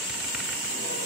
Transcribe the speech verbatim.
(no speech)